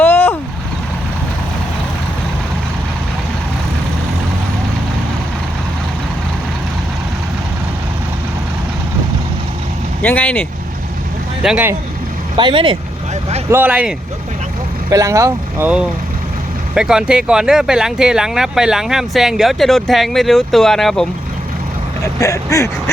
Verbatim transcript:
Oh!ยังไงนี่ยังไงไปไหมนี่รออะไรนี่ไปหลังเขาโอ้ไปก่อนเทก่อนเด้อไปหลังเทหลังนะไปหลังห้ามแซงเดี๋ยวจะโดนแทงไม่รู้ตัวนะครับผม